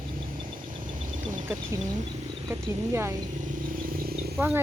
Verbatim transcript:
ต้นกฐินกฐินใหญ่ว่าไง